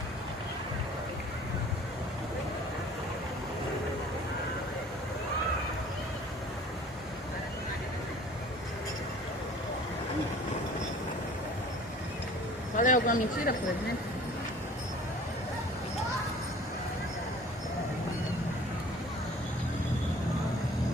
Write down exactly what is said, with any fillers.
Qual é alguma mentira, por exemplo?